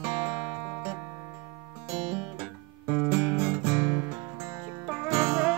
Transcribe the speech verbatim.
(no speech)